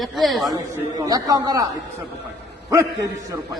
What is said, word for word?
एक काम करा एकशे रुपये तेवीसशे रुपये